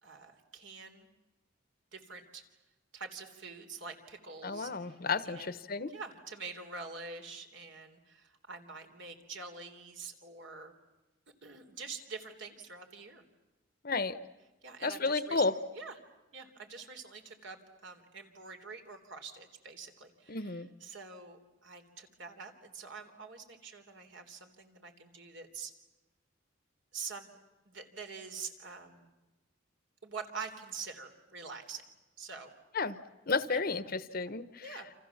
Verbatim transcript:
uh, can different types of foods like Oh, pickles wow. That's and interesting. yeah, tomato relish, and I might make jellies or just different things throughout the year. Right. Yeah, and That's I really just recent cool. yeah, yeah, I just recently took up um, embroidery or cross stitch, basically. Mhm. So I took that up, and so I'm always make sure that I have something that I can do that's some that that is um, what I consider relaxing. So Yeah, that's very interesting. yeah,